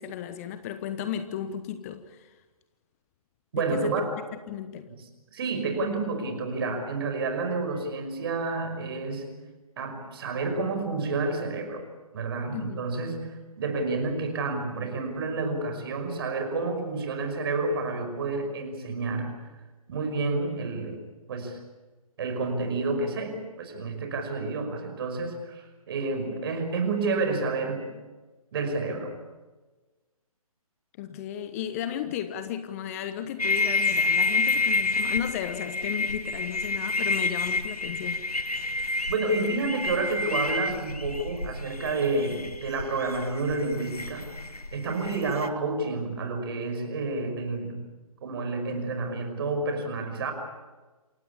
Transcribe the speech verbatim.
se relaciona, pero cuéntame tú un poquito de qué Bueno, te se voy trata a- exactamente. sí, te cuento un poquito. Mira, en realidad la neurociencia es ah, saber cómo funciona el cerebro, ¿verdad? Ujú, Entonces, dependiendo en qué campo, por ejemplo, en la educación, saber cómo funciona el cerebro para yo poder enseñar muy bien el, pues, el contenido que sé, pues en este caso de idiomas. Entonces, eh, es, es muy chévere saber del cerebro. ok, y dame un tip, así como de algo que tú digas, mira, la gente se concentra más, no sé, o sea, es que literal no sé nada, pero me llama mucho la atención. Bueno, y fíjate que ahora que tú hablas un poco acerca de, de la programación neurolingüística, está muy ligado a coaching, a lo que es eh, el- como el entrenamiento personalizado.